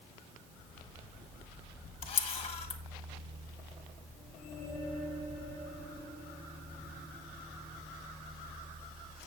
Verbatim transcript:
(no speech)